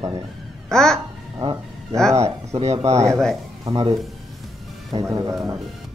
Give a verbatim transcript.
ああ、やばい。それやばい。やばい。たまる。タイトルがたまる。